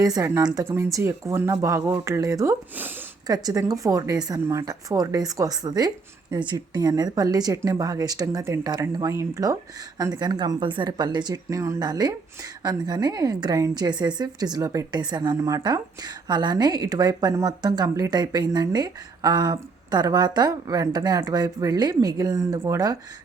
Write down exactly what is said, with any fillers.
Days అండి, అంతకుమించి ఎక్కువ ఉన్నా బాగోట్లేదు. ఖచ్చితంగా ఫోర్ డేస్ అనమాట, ఫోర్ డేస్కి వస్తుంది చట్నీ అనేది. పల్లీ చట్నీ బాగా ఇష్టంగా తింటారండి మా ఇంట్లో, అందుకని కంపల్సరీ పల్లీ చట్నీ ఉండాలి. అందుకని గ్రైండ్ చేసేసి ఫ్రిడ్జ్లో పెట్టేశాను అనమాట. అలానే ఇటువైపు పని మొత్తం కంప్లీట్ అయిపోయిందండి. తర్వాత వెంటనే అటువైపు వెళ్ళి మిగిలినది కూడా